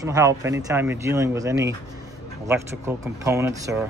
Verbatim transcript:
Help anytime you're dealing with any electrical components or